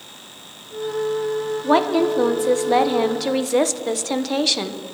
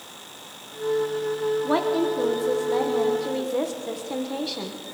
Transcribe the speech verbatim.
What influences led him to resist this temptation?